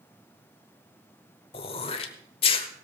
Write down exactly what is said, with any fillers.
(no speech)